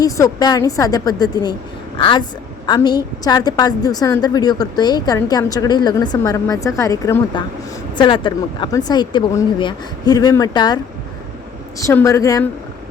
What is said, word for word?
सोप्या आणि साध्या पद्धतीने. आज आम्ही चार ते पाच दिवसानंतर व्हिडिओ करतो आहे, कारण की आमच्याकडे लग्न समारंभाचा कार्यक्रम होता. चला तर मग आपण साहित्य बघून घेऊया. हिरवे मटार शंभर ग्रॅम,